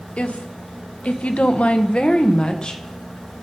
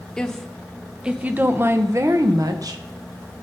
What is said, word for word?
If, if you don't mind very much,